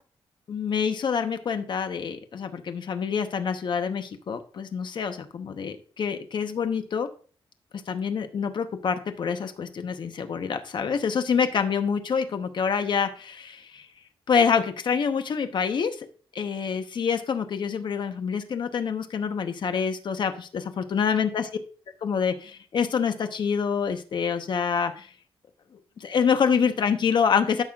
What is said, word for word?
Me hizo darme cuenta de, o sea, porque mi familia está en la Ciudad de México, pues no sé, o sea, como de que que es bonito, pues también, eh, no preocuparte por esas cuestiones de inseguridad, ¿sabes? Eso sí me cambió mucho y como que ahora ya, pues, aunque extraño mucho mi país, eh, sí es como que yo siempre digo a mi familia: "Es que no tenemos que normalizar esto", o sea, pues, desafortunadamente así es como de: "Esto no está chido", este, o sea, es mejor vivir tranquilo, aunque sea